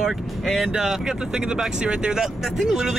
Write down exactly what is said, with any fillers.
And uh, we got the thing in the back seat right there. That, that thing literally